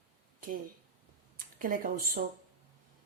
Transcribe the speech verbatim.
que, que le causó